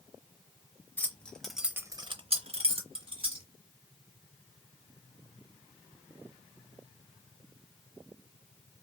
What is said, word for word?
(no speech)